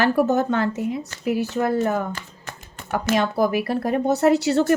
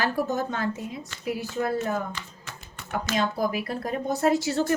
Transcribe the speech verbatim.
ज्ञान को बहुत मानते हैं, स्पिरिचुअल अपने आप को अवेकन करें, बहुत सारी चीज़ों के